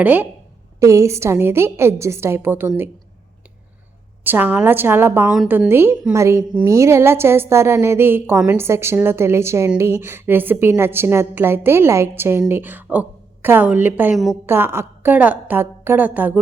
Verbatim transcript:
అక్కడే టేస్ట్ అనేది అడ్జస్ట్ అయిపోతుంది. చాలా చాలా బాగుంటుంది. మరి మీరు ఎలా చేస్తారు అనేది కామెంట్ సెక్షన్లో తెలియచేయండి. రెసిపీ నచ్చినట్లయితే లైక్ చేయండి. ఒక్క ఉల్లిపాయ ముక్క అక్కడ అక్కడ తగు